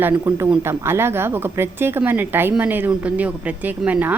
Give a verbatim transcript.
అనుకుంటూ ఉంటాం. అలాగా ఒక ప్రత్యేకమైన టైం అనేది ఉంటుంది, ఒక ప్రత్యేకమైన